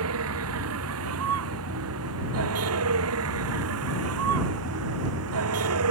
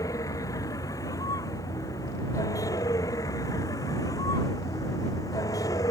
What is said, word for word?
(no speech)